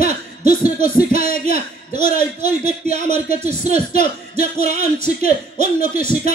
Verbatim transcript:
था, दूसरे को सिखाया गया। और कोई व्यक्ति আমার কাছে শ্রেষ্ঠ যে কোরআন শিখে অন্যকে শিখায়।